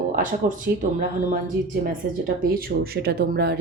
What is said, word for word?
আশা করছি তোমরা হনুমানজির যে মেসেজ যেটা পেয়েছো সেটা তোমরা